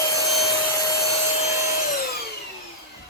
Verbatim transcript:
(no speech)